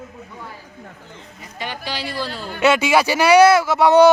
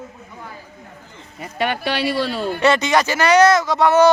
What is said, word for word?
একটা মারতে হয়নি কোনো। এ ঠিক আছে নে ওকে পাবো।